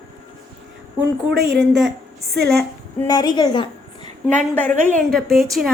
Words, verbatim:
உன் கூட இருந்த சில நரிகள் தான். நண்பர்கள் என்ற பேச்சினால்